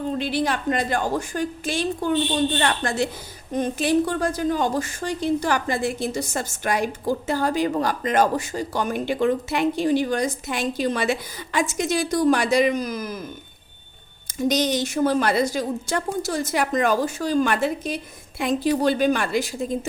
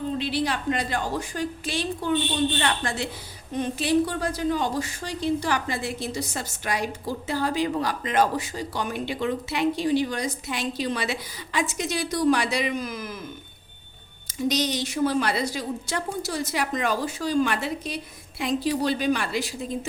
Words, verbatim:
Reading আপনারা অবশ্যই claim করুন বন্ধুরা। আপনাদের ক্লেম করবার জন্য অবশ্যই কিন্তু আপনাদের কিন্তু সাবস্ক্রাইব করতে হবে এবং আপনারা অবশ্যই কমেন্টে করুন thank you universe, thank you mother. আজকে যেহেতু মাদার ডে, এই সময় মাদার্স ডে উদযাপন চলছে, আপনারা অবশ্যই মাদারকে থ্যাংক ইউ বলবেন, মাদারের সাথে কিন্তু